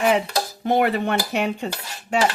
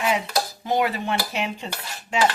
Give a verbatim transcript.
add more than one can because that